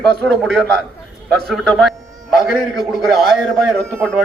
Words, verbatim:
Bus விட முடியும். Bus விட்டோமா மகளிருக்கு கொடுக்குற ஆயிரம் ரூபாய் ரத்து பண்ணுவேன்.